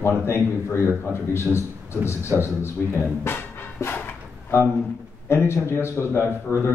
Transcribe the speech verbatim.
I want to thank you for your contributions to the success of this weekend. Um, N H M J S goes back further